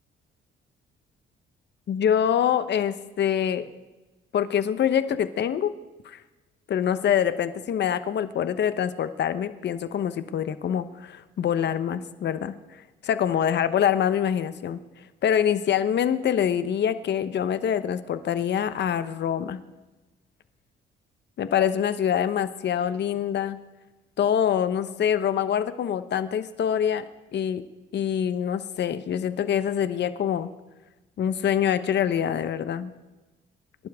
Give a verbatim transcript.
Yo, este, porque es un proyecto que tengo, pero no sé, de repente si me da como el poder de teletransportarme, pienso como si podría como volar más, ¿verdad? O sea, como dejar volar más mi imaginación. Pero inicialmente le diría que yo me teletransportaría a Roma. Me parece una ciudad demasiado linda. Todo, no sé, Roma guarda como tanta historia y, y no sé, yo siento que esa sería como un sueño hecho realidad, de verdad.